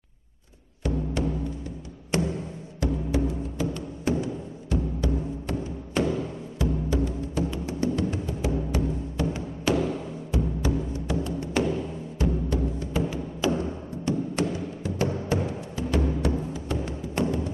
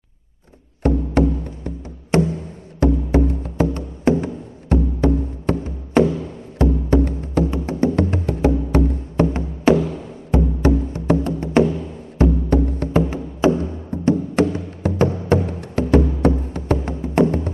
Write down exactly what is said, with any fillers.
(no speech)